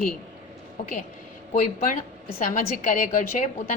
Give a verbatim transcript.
okay, કોઈ પણ સામાજિક કાર્યકર છે પોતાના